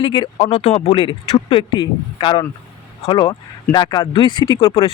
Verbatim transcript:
লীগের অন্যতম বুলির ছোট্ট একটি কারণ হলো ঢাকা দুই সিটি কর্পোরেশন